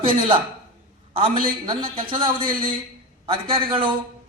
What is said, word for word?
ಏನಿಲ್ಲ. ಆಮೇಲೆ ನನ್ನ ಕೆಲಸದ ಅವಧಿಯಲ್ಲಿ ಅಧಿಕಾರಿಗಳು